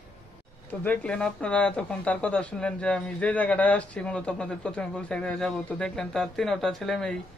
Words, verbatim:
তো দেখলেন আপনারা এতক্ষণ তার কথা শুনলেন যে আমি যে জায়গাটায় আসছি মূলত আপনাদের প্রথমে বলতে যাবো। তো দেখলেন তার তিনটা ছেলে মেয়ে